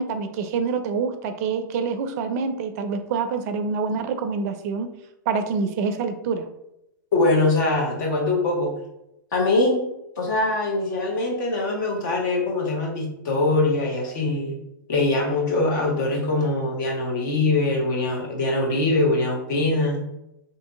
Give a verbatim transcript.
cuéntame qué género te gusta, qué, qué lees usualmente y tal vez pueda pensar en una buena recomendación para que inicies esa lectura. Bueno, o sea, te cuento un poco. A mí, o sea, inicialmente nada más me gustaba leer como temas de historia y así. Leía muchos autores como Diana Uribe, William, Diana Uribe, William Ospina.